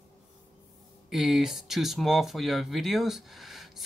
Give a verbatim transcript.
is too small for your videos.